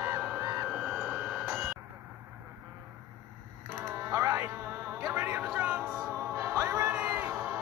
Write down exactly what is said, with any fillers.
All right, get ready on the drums. Are you ready?